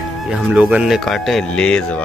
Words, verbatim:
ये हम लोगों ने काटे लेज।